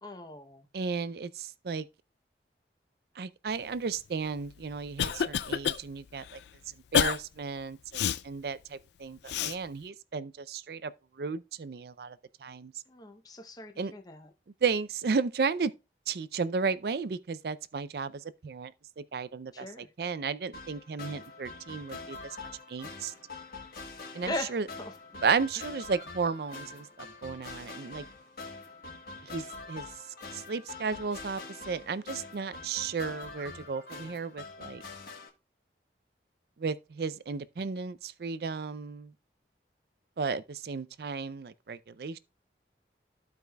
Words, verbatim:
Oh. And it's like I I understand, you know, you hit a certain age and you get, like, this embarrassment and and that type of thing, but man, he's been just straight up rude to me a lot of the times. Oh, I'm so sorry to And hear that. thanks. I'm trying to teach him the right way because that's my job as a parent is to guide him the best I Sure. can. I didn't think him hitting thirteen would be this much angst. And I'm sure I'm sure there's, like, hormones and stuff going on, and, like, he's his sleep schedule's opposite. I'm just not sure where to go from here with, like with his independence, freedom, but at the same time, like, regulation